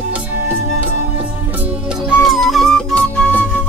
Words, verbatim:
(no speech)